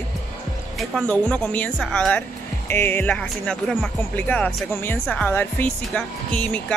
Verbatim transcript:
es cuando uno comienza a dar eh, las asignaturas más complicadas. Se comienza a dar física, química,